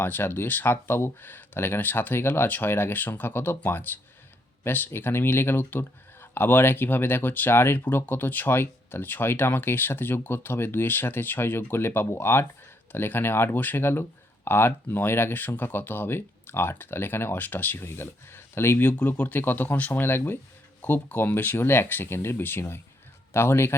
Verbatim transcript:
পাঁচ আর দুয়ে সাত পাবো, তাহলে এখানে সাত হয়ে গেল। আর ছয়ের আগের সংখ্যা কত? পাঁচ। ব্যাস, এখানে মিলে গেল উত্তর। আবার একইভাবে দেখো চারের পূরক কত? ছয়। তাহলে ছয়টা আমাকে এর সাথে যোগ করতে হবে, দুইয়ের সাথে ছয় যোগ করলে পাবো আট। তাহলে এখানে আট বসে গেল। আর নয়ের আগের সংখ্যা কত হবে? আট। তাহলে এখানে অষ্টআশি হয়ে গেল। তাহলে এই বিয়োগগুলো করতে কতক্ষণ সময় লাগবে? খুব কম বেশি হলে এক সেকেন্ডের বেশি নয়। তাহলে এখানে